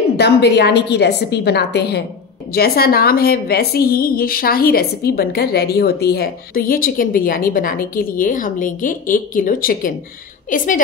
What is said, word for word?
दम बिरयानी की रेसिपी बनाते हैं। जैसा नाम है वैसी ही ये शाही रेसिपी बनकर रेडी होती है। तो ये चिकन बिरयानी बनाने के लिए हम लेंगे एक किलो चिकन। इसमें